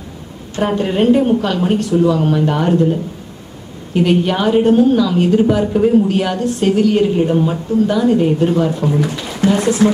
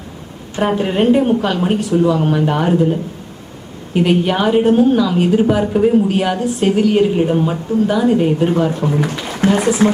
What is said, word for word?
ராத்திரி ரெண்டே முக்கால் மணிக்கு சொல்லுவாங்கம்மா இந்த ஆறுதலை. இதை யாரிடமும் நாம் எதிர்பார்க்கவே முடியாது, செவிலியர்களிடம் மட்டும்தான் இதை எதிர்பார்க்க முடியும். நர்சஸ்